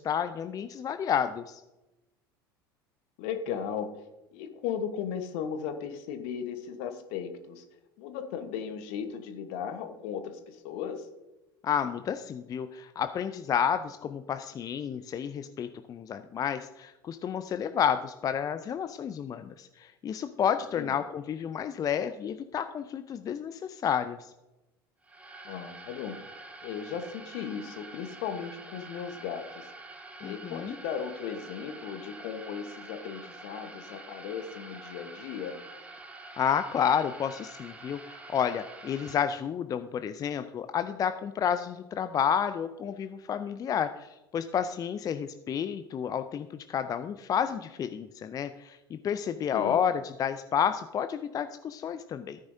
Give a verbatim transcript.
tá? Em ambientes variados. Legal. E quando começamos a perceber esses aspectos, muda também o jeito de lidar com outras pessoas? Ah, muda sim, viu? Aprendizados como paciência e respeito com os animais costumam ser levados para as relações humanas. Isso pode tornar o convívio mais leve e evitar conflitos desnecessários. Claro, eu já senti isso, principalmente com os meus gatos. E pode Uhum. dar outro exemplo de como esses aprendizados aparecem no dia a dia? Ah, claro, posso sim, viu? Olha, eles ajudam, por exemplo, a lidar com prazos do trabalho ou convívio familiar, pois paciência e respeito ao tempo de cada um fazem diferença, né? E perceber a hora Sim. de dar espaço pode evitar discussões também.